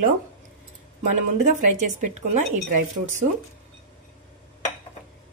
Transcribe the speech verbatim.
లో మనం ముందుగా ఫ్రై చేసి పెట్టుకున్న ఈ డ్రై ఫ్రూట్స్